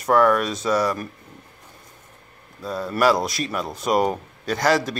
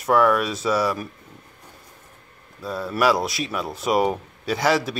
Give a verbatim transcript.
as far as um, uh, metal, sheet metal. So it had to be